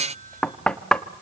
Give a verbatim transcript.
(no speech)